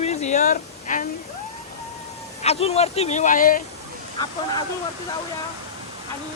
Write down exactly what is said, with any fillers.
is here and अजून वरती view आहे. आपण अजून वरती जाऊया आणि